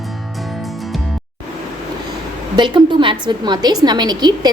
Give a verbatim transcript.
Welcome to maths with Madhesh. நம்ம இன்னைக்கு